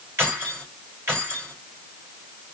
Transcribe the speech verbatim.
(no speech)